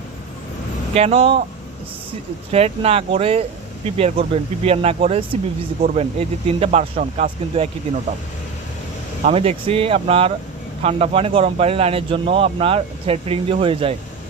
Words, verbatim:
কেন থ্রেড না করে পিপিআর করবেন, পিপিআর না করে সিবিপিসি করবেন, এই যে তিনটা ভার্সন, কাজ কিন্তু একই তিনটা। আমি দেখছি আপনার ঠান্ডা পানি গরম পানি লাইনের জন্য আপনার থ্রেড ফিটিং দিয়ে হয়ে যায়,